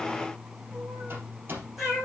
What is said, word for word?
(no speech)